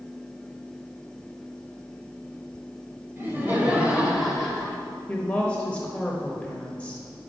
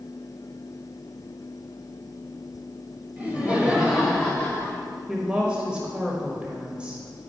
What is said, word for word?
He lost his clerical appearance.